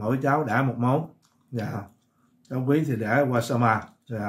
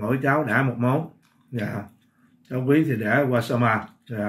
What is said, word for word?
Mỗi cháu đã một món. Dạ. Cháu quý thì để qua Soma. Dạ.